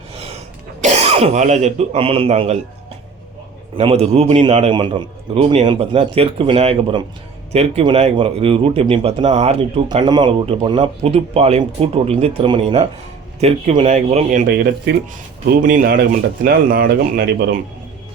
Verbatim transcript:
Walajah to Ammananthangal நமது ரூபினி நாடக மன்றம். ரூபினி எங்கன்னு பார்த்தீங்கன்னா தெற்கு விநாயகபுரம். தெற்கு விநாயகபுரம் இது ரூட் எப்படின்னு பார்த்தோன்னா ஆர்மி டூ கண்ணமாலை ரூட்டில் போனால் புதுப்பாளையம் கூட்டு ரோட்லேருந்து திரும்பினீங்கன்னா தெற்கு விநாயகபுரம் என்ற இடத்தில் ரூபினி நாடக மன்றத்தினால் நாடகம் நடைபெறும்.